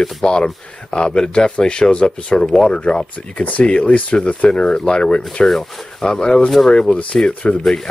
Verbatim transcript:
at the bottom, uh, but it definitely shows up as sort of water drops that you can see, at least through the thinner, lighter weight material. Um, I was never able to see it through the big